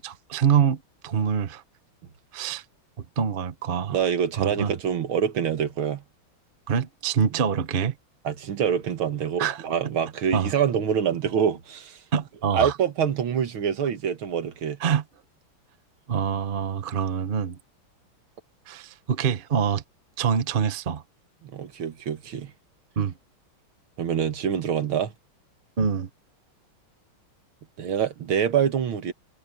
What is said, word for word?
자 생각 동물 어떤 거 할까? 나 이거 잘하니까 그러면 좀 어렵게 내야 될 거야. 그래? 진짜 어렵게 해? 아, 진짜 어렵긴 또 안 되고, 막, 막 그 어, 이상한 동물은 안 되고, 어, 알 법한 동물 중에서 이제 좀 어렵게 해. 어, 그러면은 오케이. 어, 정 정했어. 오케이, 오케이, 오케이. 음, 그러면은 질문 들어간다. 음, 내가, 네발 동물이야?